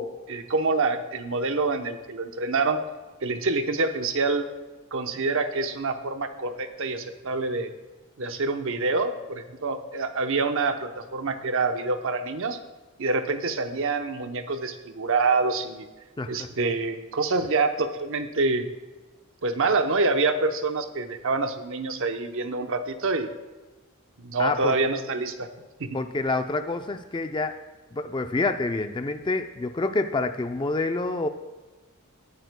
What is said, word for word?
eh, cómo la, el modelo en el que lo entrenaron, que la inteligencia artificial considera que es una forma correcta y aceptable de, de hacer un video. Por ejemplo, había una plataforma que era video para niños y de repente salían muñecos desfigurados y este, cosas ya totalmente pues malas, ¿no? Y había personas que dejaban a sus niños ahí viendo un ratito y no, ah, todavía porque, no está lista. Porque la otra cosa es que ya, pues fíjate, evidentemente, yo creo que para que un modelo